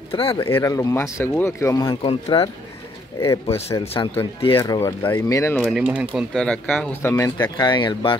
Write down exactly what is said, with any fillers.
Era lo más seguro que íbamos a encontrar, eh, pues el Santo Entierro, ¿verdad? Y miren, lo venimos a encontrar acá, justamente acá en el bar